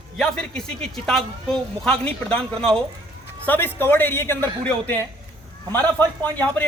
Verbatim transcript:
या फिर किसी की चिता को मुखाग्नि प्रदान करना हो, सब इस कवर्ड एरिया के अंदर पूरे होते हैं। हमारा फर्स्ट पॉइंट यहाँ पर